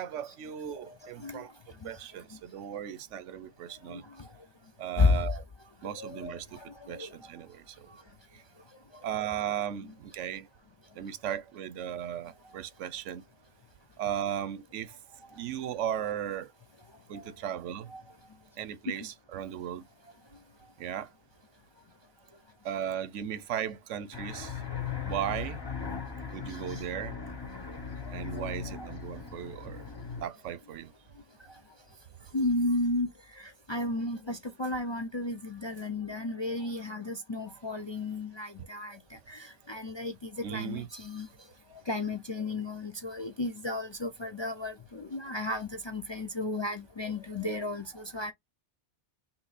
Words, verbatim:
have a few impromptu questions, so don't worry, it's not gonna be personal. Uh, Most of them are stupid questions anyway. So, um, okay, let me start with the first question. Um, if you are going to travel any place around the world, yeah, uh, give me five countries. Why would you go there, and why is it number one for you or top five for you? Mm, I'm first of all I want to visit the London where we have the snow falling like that, and it is a Mm-hmm. climate change, climate changing also. It is also for the work. I have the some friends who had went to there also, so I